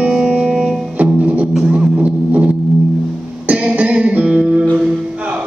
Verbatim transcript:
Oh,